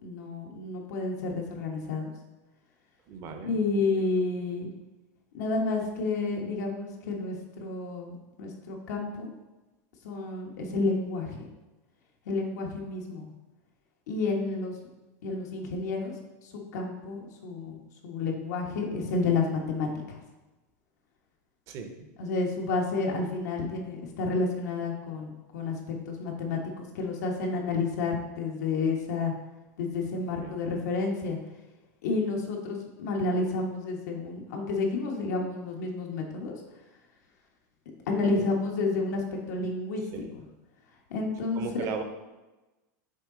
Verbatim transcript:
no, no pueden ser desorganizados. Vale. Y nada más que, digamos que nuestro, nuestro campo son, es el lenguaje, el lenguaje mismo. Y en los, y en los ingenieros, su campo, su, su lenguaje es el de las matemáticas. Sí. O sea, su base al final tiene, está relacionada con, con aspectos matemáticos que los hacen analizar desde, esa, desde ese marco de referencia. Y nosotros analizamos desde, un, aunque seguimos, digamos, los mismos métodos, analizamos desde un aspecto lingüístico. Entonces, como que la,